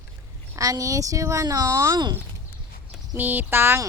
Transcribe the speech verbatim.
อันนี้ชื่อว่าน้องมีตัง